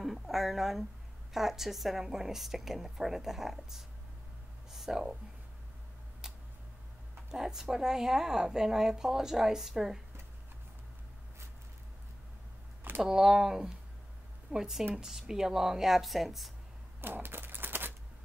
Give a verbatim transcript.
iron-on patches that I'm going to stick in the front of the hats. So that's what I have, and I apologize for the long, what seems to be a long absence. Um,